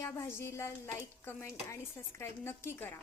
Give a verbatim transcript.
या भाजीला like, comment आणि सबस्क्राईब नक्की करा.